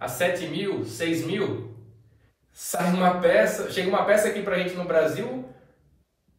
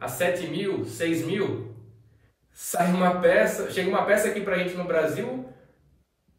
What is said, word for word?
a sete mil, seis mil, sai uma peça, chega uma peça aqui pra gente no Brasil